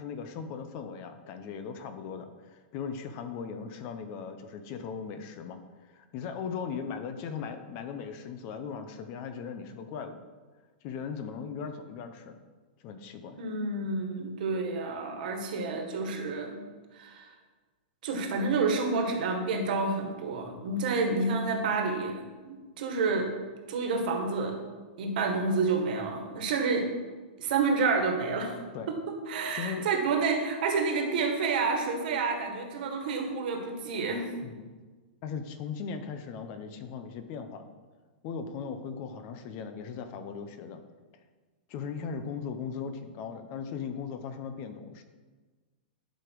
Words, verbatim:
那个生活的氛围啊，感觉也都差不多的。比如你去韩国也能吃到那个就是街头美食嘛。你在欧洲，你买个街头买买个美食，你走在路上吃，别人还觉得你是个怪物，就觉得你怎么能一边走一边吃，就很奇怪。嗯，对呀，而且就是就是反正就是生活质量变糟很多。你在你像在巴黎，就是租一个房子，一半工资就没了，甚至三分之二都没了。对，其实在国内，而且那个电费啊、水费啊，感觉真的都可以忽略不计。嗯，但是从今年开始呢，我感觉情况有些变化了。我有朋友回国好长时间了，也是在法国留学的，就是一开始工作工资都挺高的，但是最近工作发生了变动，